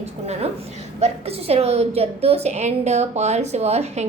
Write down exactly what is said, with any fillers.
ఎంచుకున్నాను. వర్క్ చూసారు, zardozi and Paul's